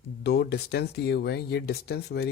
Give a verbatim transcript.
दो डिस्टेंस दिए हुए हैं, ये डिस्टेंस वेरी